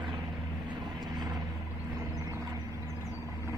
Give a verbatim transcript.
(no speech)